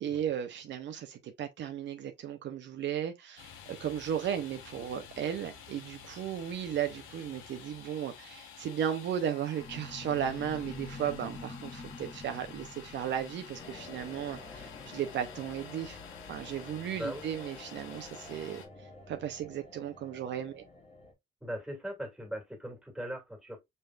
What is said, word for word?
et heu, finalement ça s'était pas terminé exactement comme je voulais, heu, comme j'aurais aimé pour, heu, elle et du coup, oui, là, du coup, je m'étais dit: «Bon, heu, c'est bien beau d'avoir le cœur sur la main, mais des fois, ben, par contre, faut peut-être faire laisser faire la vie» parce que finalement, heu, je l'ai pas tant aidée. Enfin, j'ai voulu Bah, oui. l'aider, mais finalement ça s'est pas passé exactement comme j'aurais aimé. Bah, c'est ça, parce que, bah, c'est comme tout à l'heure quand tu